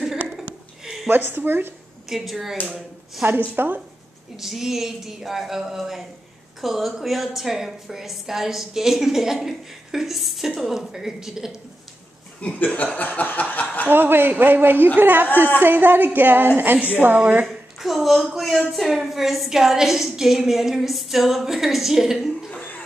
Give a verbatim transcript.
What's the word? Gadroon. How do you spell it? G A D R O O N. Colloquial term for a Scottish gay man who's still a virgin. Oh, wait, wait, wait. You're going to have to say that again and slower. Colloquial term for a Scottish gay man who's still a virgin.